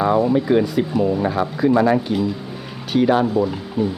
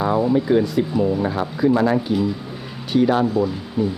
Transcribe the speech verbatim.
เช้าไม่เกินสิบโมงนะครับขึ้นมานั่งกินที่ด้านบนนี่